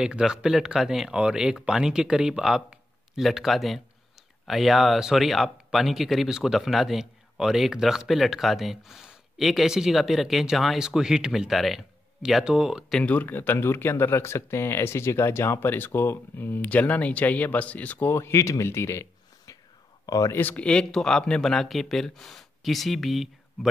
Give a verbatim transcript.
एक दरख्त पे लटका दें और एक पानी के करीब आप लटका दें, या सॉरी आप पानी के करीब इसको दफना दें और एक दरख्त पे लटका दें। एक ऐसी जगह पे रखें जहाँ इसको हीट मिलता रहे, या तो तंदूर तंदूर के अंदर रख सकते हैं, ऐसी जगह जहाँ पर इसको जलना नहीं चाहिए, बस इसको हीट मिलती रहे। और इस एक तो आपने बना के फिर किसी भी